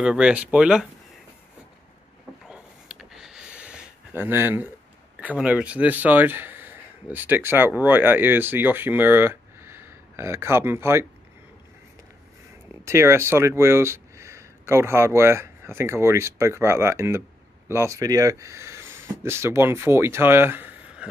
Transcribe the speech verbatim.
A rear spoiler, and then coming over to this side, that sticks out right at you is the Yoshimura uh, carbon pipe. T R S solid wheels, gold hardware. I think I've already spoke about that in the last video. This is a one forty tyre.